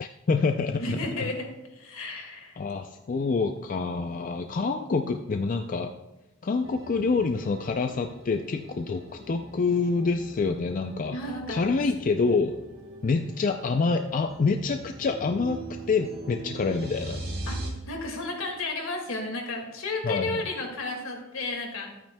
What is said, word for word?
ああ、そうか。韓国、でもなんか、韓国料理のその辛さって結構独特ですよね。なんか、あ、わかります。辛いけど、めっちゃ甘い、あ、めちゃくちゃ甘くて、めっちゃ辛いみたいな。あ、なんかそんな感じありますよね。なんか中華料理はの辛さって、なんか